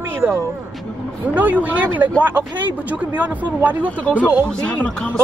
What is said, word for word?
me though. You know you hear me. Like why? Okay, but you can be on the phone. But why do you have to go so O D?